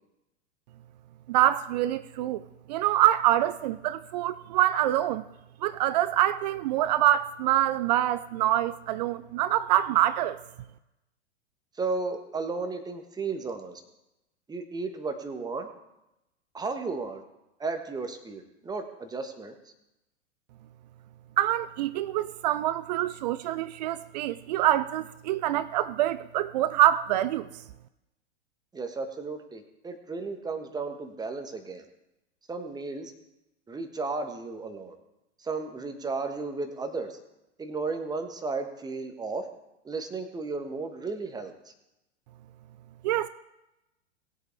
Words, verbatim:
That's really true. You know, I order simple food when alone. With others, I think more about smell, mess, noise, alone. None of that matters. So alone eating feels honest. You eat what you want, how you want, at your speed, not adjustments. And eating with someone feels social, you share space, you adjust, you connect a bit, but both have values. Yes, absolutely. It really comes down to balance again. Some meals recharge you alone, some recharge you with others. Ignoring one side feel off, listening to your mood really helps. Yes,